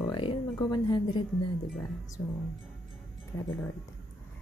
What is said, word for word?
So, ayun, mag one hundred na, diba? So, grabe Lord.